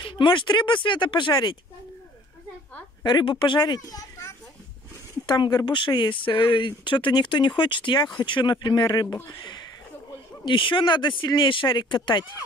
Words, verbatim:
Может, рыбу, Света, пожарить? Рыбу пожарить? Там горбуша есть. Что-то никто не хочет. Я хочу, например, рыбу. Еще надо сильнее шарик катать.